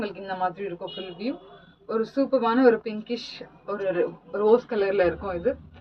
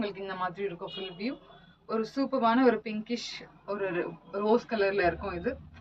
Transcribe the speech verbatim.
உங்களுக்கு இந்த மாதிரி இருக்கும் ஃபுல் வியூ. ஒரு சூப்பரான ஒரு பிங்கிஷ் ஒரு ரோஸ் கலர்ல இருக்கும் இது.